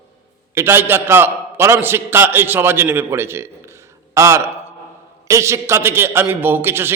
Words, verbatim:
এটাই তো একটা পরম শিক্ষা এই সমাজে নেমে পড়েছে। আর এই শিক্ষা থেকে আমি বহু কিছু